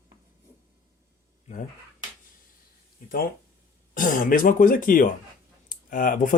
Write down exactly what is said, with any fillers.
Né? Então, a mesma coisa aqui, ó. Ah, vou fazer